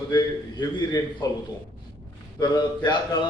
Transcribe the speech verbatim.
मध्ये heavy rainfall होतो, तर त्या काळात